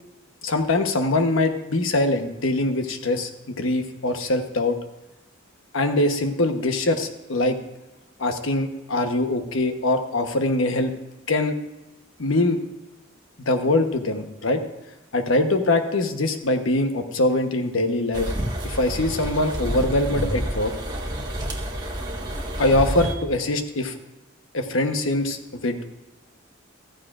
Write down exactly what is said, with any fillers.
Sometimes someone might be silent, dealing with stress, grief, or self doubt, and a simple gestures like asking, "Are you okay?" or offering a help can mean the world to them, right? I try to practice this by being observant in daily life. If I see someone overwhelmed at work, I offer to assist. If a friend seems with